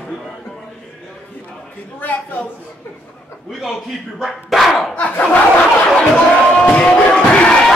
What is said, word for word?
Keep it rap, fellas. We gonna keep it rap. Bow!